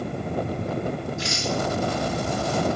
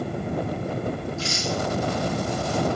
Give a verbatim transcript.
(no speech)